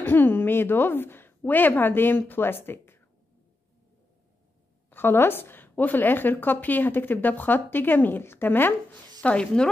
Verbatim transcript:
made of وبعدين plastic. خلاص، وفي الاخر copy هتكتب ده بخط جميل. تمام. طيب نروح